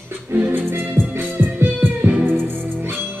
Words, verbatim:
(no speech)